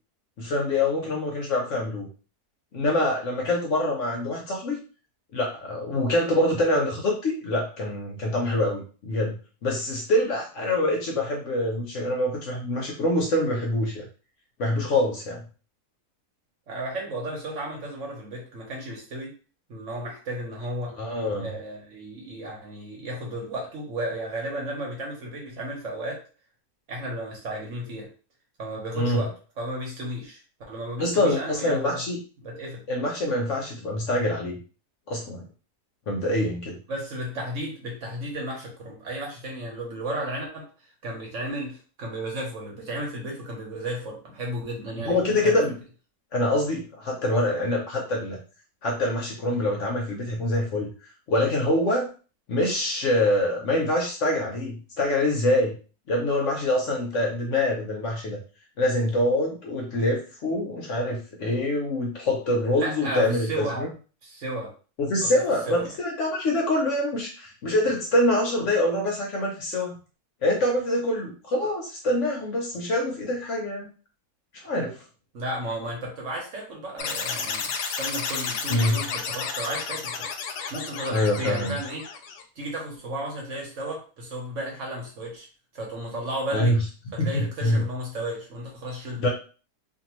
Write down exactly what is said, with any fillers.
مش فاهم ليه، أو ممكن هُم ما كانوش بيعرفوا يعملوه، إنّما لمّا كلته مرّة مع عند واحد صاحبي لأ، وكلته برضه تاني عند خطيبتي لأ، كان كان طعمه حلو أوي بجد، بس still بقى أنا ما بقيتش باحب المحشي أنا ما كنتش باحب المحشي الكرنب وstill ما باحبوش يعني، ما باحبوش خالص يعني. أنا باحبه والله بس هو اتعمل كذا مرّة في البيت ما كانش مستوي، إن هو محتاج إن هو آه. آآ ي يعني ياخد وقته، وغالبًا لمّا بيتعمل في البيت بيتعمل في أوقات إحنا بنبقى مستعجلين فيها، فما بياخدش إمم. وقته، فما بيستويش، فلمّا ما بيستويش أصلًا أنا أصلًا ب المحشي باتقفل. المحشي ما ينفعش تبقى مستعجل عليه، أصلًا يعني، مبدئيًا كده. بس بالتحديد بالتحديد المحشي الكرنب، أي محشي تاني يعني اللي هو بالورق العنب كان بيتعمل كان بيبقى زي الفل، بيتعمل في البيت وكان بيبقى زي الفل، أنا باحبه جدًا يعني هو كده، بيتعمل كده في م البيت. أنا قصدي حتى الورق العنب حتى ال حتى المحشي الكرنب لو اتعمل في البيت هيكون زي الفل، ولكن هو مش ما ينفعش تستعجل عليه، تستعجل عليه إزاي؟ يا ابني هو المحشي ده أصلًا أنت دماغ ده المحشي ده، لازم تقعد وتلِف ومش عارف إيه، وتحط الرز لأ، في وتعمل السِوَى، التسبيك في السِوَى، وفي قصدي في السِوَى، ما في السِوَى. السِوَى أنت عملت ده كله يعني مش مش قادر تستنى عشر دقايق أو ربع ساعة كمان في السِوَى؟ يعني أنت عملت ده كله، خلاص استناهم بس مش هياخدوا في إيدك حاجة يعني، مش عارف. لأ، ما هو ما أنت بتبقى عايز تاكل بقى يعني هتستنى كل طول إمم. اليوم في الطبيخ بتبقى عايز تاكل ممكن أيوه تبقى يعني فاهم. فاهم إيه، تيجي تاخد صباع مثلًا تلاقيه استوى، بس هو باقي الحلة ما استوتش، فتقوم مطلّعه أيوه. بدري، فتلاقي تكتشف إن هو ما استواش وأنت خلاص شِلته.